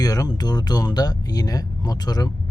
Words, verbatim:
Diyorum, durduğumda yine motorum